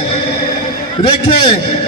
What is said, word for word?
রেখে